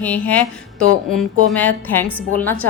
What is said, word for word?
हैं तो उनको मैं थैंक्स बोलना चाहती